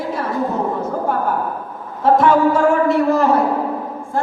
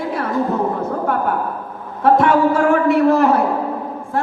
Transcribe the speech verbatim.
અનુભવનો છો બાપા કથા ઉતરવટની હોય